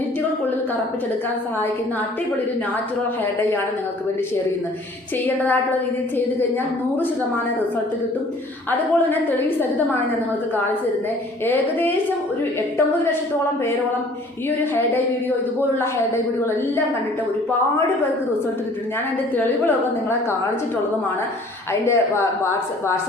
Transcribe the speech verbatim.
മിനിറ്റുകൾക്കുള്ളിൽ കറുപ്പിച്ചെടുക്കാൻ സഹായിക്കുന്ന അടിപൊളി ഒരു നാച്ചുറൽ ഹെയർ ഡൈ ആണ് നിങ്ങൾക്ക് വേണ്ടി ഷെയർ ചെയ്യുന്നത്. ചെയ്യേണ്ടതായിട്ടുള്ള രീതിയിൽ ചെയ്ത് കഴിഞ്ഞാൽ നൂറ് ശതമാനം റിസൾട്ട് കിട്ടും. അതുപോലെ തന്നെ തെളിവ് സഹിതമാണ് ഞാൻ നിങ്ങൾക്ക് കാണിച്ചു തരുന്നത്. ഏകദേശം ഒരു എട്ടൊമ്പത് ലക്ഷത്തോളം പേരോളം ഈ ഒരു ഹെയർ ഡൈ വീഡിയോ, ഇതുപോലുള്ള ഹെയർ ഡൈ വീഡിയോകളെല്ലാം കണ്ടിട്ട് ഒരുപാട് പേർക്ക് റിസൾട്ട് കിട്ടും. ഞാൻ അതിൻ്റെ തെളിവുകളൊക്കെ നിങ്ങളെ കാണിച്ചിട്ടുള്ളതുമാണ്. അതിൻ്റെ വാട്സ് വാട്സപ്പ്